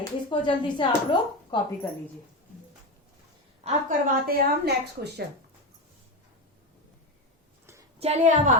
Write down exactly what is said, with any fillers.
इसको जल्दी से आप लोग कॉपी कर लीजिए। अब करवाते हैं हम नेक्स्ट क्वेश्चन। चलिए अब